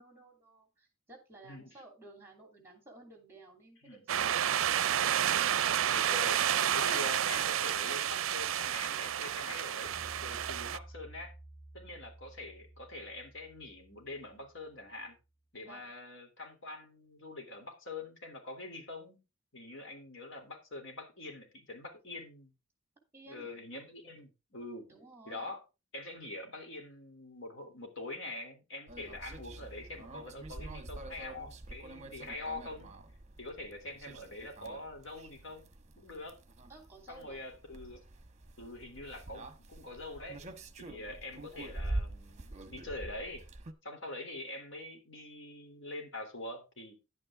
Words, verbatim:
No, no, no. Rất là đáng sợ. Đường Hà Nội còn đáng sợ hơn đường đèo nên quyết định. Bắc Sơn á, tất nhiên là có thể có thể là em sẽ nghỉ một đêm ở Bắc Sơn chẳng hạn để mà tham quan du lịch ở Bắc Sơn xem là có cái gì không. Thì như anh nhớ là Bắc Sơn hay Bắc Yên là thị trấn Bắc Yên. Bắc Yên. Ừ, hình như Bắc Yên. Ừ. Đúng rồi. Thì đó, em sẽ nghỉ ở Bắc Yên một một tối này, em có thể là ăn uống ở đấy xem có có cái gì không, hay không, cái gì hay ho không, thì có thể là xem xem ở đấy là có dâu gì không cũng được. Xong rồi từ từ hình như là có cũng có dâu đấy, thì em có thể là đi chơi ở đấy. Xong sau đấy thì em mới đi lên Tà Xùa, thì